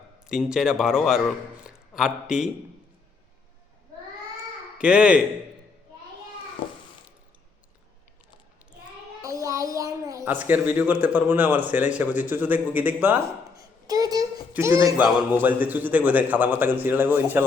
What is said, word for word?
তিন চাইরা বারো আর আটটি কে আজকে আর ভিডিও করতে পারবো না। আমার ছেলে হিসেবে বলছে চুচু দেখবো, কি দেখবা? চুচু দেখবা। আমার মোবাইল দিয়ে চুচু দেখবো, খাতা মাথা সিরিয়াল লাগবো ইনশাল্লাহ।